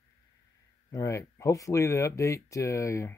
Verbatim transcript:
All right, hopefully the update uh,